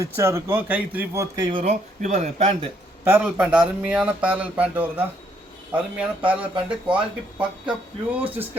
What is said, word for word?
ரிச்சா இருக்கும். கை three fourth கை வரும். இது பாருங்க பேண்ட்டு பேரல் பேண்ட், அருமையான பேரல் பேண்ட் வருதா, அருமையான பேரல் பேண்ட், குவாலிட்டி பக்க பியூர் சிஸ்கம்.